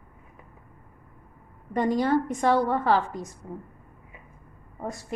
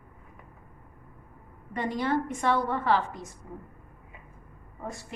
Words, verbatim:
धनिया पिसा हुआ हाफ टी स्पून और